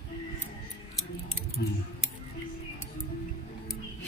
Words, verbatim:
Hmm.